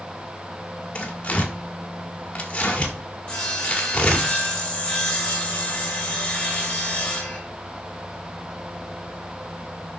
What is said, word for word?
(no speech)